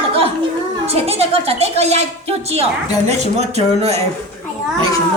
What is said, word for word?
那个前天那个绝对个要就叫。等那什么酒呢？哎，哎什么？